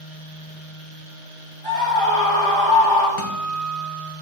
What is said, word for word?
(no speech)